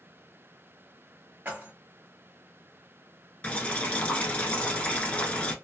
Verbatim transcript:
(no speech)